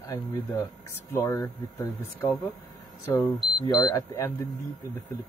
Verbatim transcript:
I'm with the explorer Victor Vizcalvo. So we are at the Emden Deep in the Philippines.